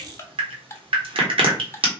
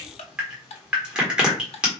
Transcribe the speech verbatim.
(no speech)